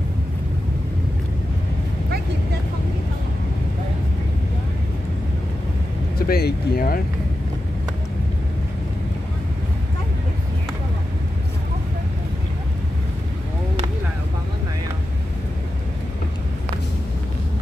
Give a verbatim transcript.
这边会行。